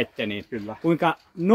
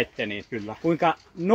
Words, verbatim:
Että niin kyllä. Kuinka